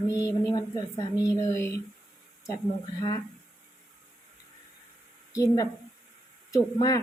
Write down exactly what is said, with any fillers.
มีวันนี้วันเกิดสามีเลยจัดหมูกระทะกินแบบจุกมาก